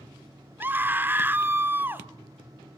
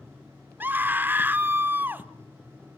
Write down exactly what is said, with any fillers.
(no speech)